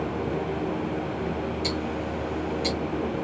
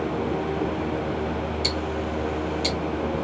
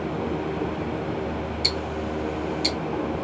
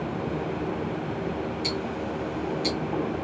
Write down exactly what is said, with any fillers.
(no speech)